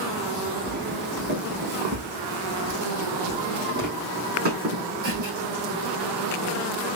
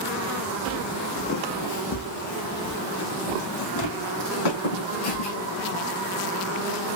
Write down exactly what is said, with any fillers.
(no speech)